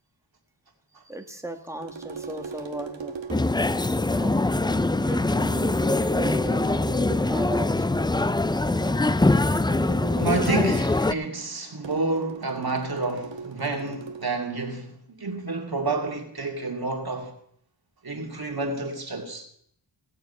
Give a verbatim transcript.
It's a constant source of water. Merging is it's more a matter of when than if. It will probably take a lot of incremental steps.